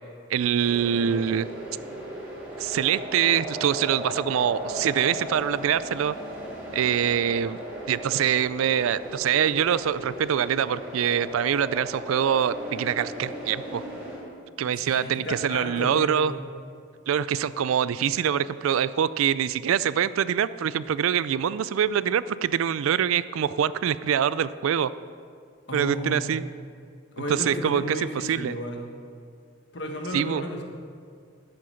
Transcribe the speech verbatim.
El Celeste estuvo, se lo pasó como siete veces para platinárselo. Eh, y entonces, me, entonces yo lo so- respeto caleta porque para mí platinarse un juego te quita cualquier tiempo. Que me decía tenéis que hacer los logros. Logros que son como difíciles, por ejemplo, hay juegos que ni siquiera se pueden platinar. Por ejemplo, creo que el Gimón no se puede platinar porque tiene un logro que es como jugar con el creador del juego. Una cuestión Oh, así. oye, eso Entonces es sería como muy casi difícil imposible. igual. Por ejemplo, en Sí, algunos,